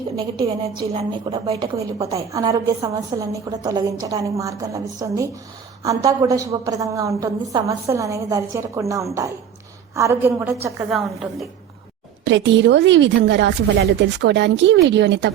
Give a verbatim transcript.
Negative ఎనర్జీలన్నీ కూడా బయటకు వెళ్ళిపోతాయి. అనారోగ్య సమస్యలన్నీ కూడా తొలగించడానికి మార్గం లభిస్తుంది. అంతా కూడా శుభప్రదంగా ఉంటుంది. సమస్యలు అనేవి దరిచేరకుండా ఉంటాయి. ఆరోగ్యం కూడా చక్కగా ఉంటుంది. ప్రతిరోజు ఈ విధంగా రాశి ఫలాలు తెలుసుకోవడానికి వీడియోని